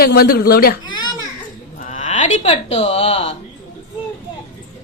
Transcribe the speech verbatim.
வந்து கொடுக்கல அப்படியா அடிப்பட்டோ